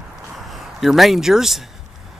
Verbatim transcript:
your mangers.